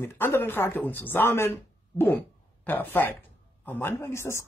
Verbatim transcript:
mit anderen Charakteren und zusammen. Boom. Perfekt. Am Anfang ist das